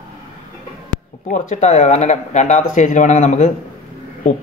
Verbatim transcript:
ഉപ്പ് കുറച്ചിട്ടാൽ കാരണം രണ്ടാമത്തെ സ്റ്റേജിൽ വേണമെങ്കിൽ നമുക്ക്